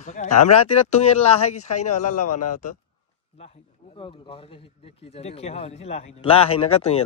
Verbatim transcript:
हाम्रातिर तुएर लाखे कि छैन होला ल भन त लाखेन का तुएर